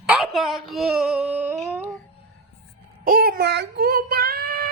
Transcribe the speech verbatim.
Aku. Oh my God.